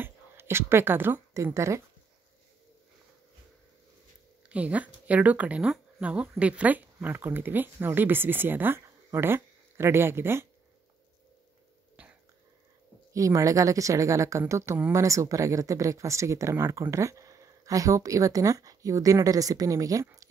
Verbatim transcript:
ಎಷ್ಟು ಬೇಕಾದರೂ ತಿಂತಾರೆ. ಈಗ ಎರಡೂ ಕಡೆನೂ ನಾವು ಡೀಪ್ ಫ್ರೈ ಮಾಡ್ಕೊಂಡಿದ್ದೀವಿ. ನೋಡಿ, ಬಿಸಿ ಬಿಸಿಯಾದ ವಡೆ ರೆಡಿಯಾಗಿದೆ. ಈ ಮಳೆಗಾಲಕ್ಕೆ ಚಳಿಗಾಲಕ್ಕಂತೂ ತುಂಬಾ ಸೂಪರಾಗಿರುತ್ತೆ ಬ್ರೇಕ್ಫಾಸ್ಟಿಗೆ ಈ ಥರ ಮಾಡಿಕೊಂಡ್ರೆ. ಐ ಹೋಪ್ ಇವತ್ತಿನ ಈ ಉದ್ದಿನ ವಡೆ ರೆಸಿಪಿ ನಿಮಗೆ